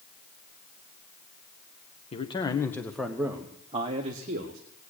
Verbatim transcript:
He returned into the front room, I at his heels.